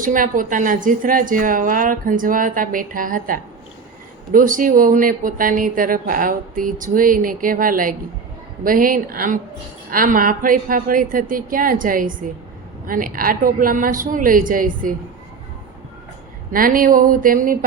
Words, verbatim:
ડોશીમાં પોતાના જીથરા જેવા વાળ ખંજવાળતા બેઠા હતા. ડોશી વહુને પોતાની તરફ આવતી જોઈને કહેવા લાગી, બહેન આમ આમ હાફળી ફાફળી થતી ક્યાં જાય છે અને આ ટોપલામાં શું લઈ જાય છે? નાની વહુ તેમની